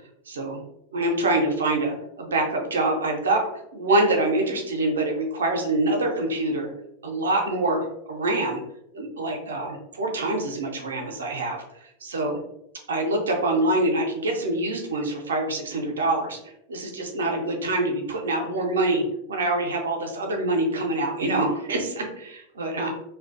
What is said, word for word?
So I am trying to find a, a backup job. I've got one that I'm interested in, but it requires another computer, a lot more RAM, um, like um, four times as much RAM as I have. So I looked up online and I can get some used ones for five or six hundred dollars. This is just not a good time to be putting out more money when I already have all this other money coming out, you know. It's, but uh,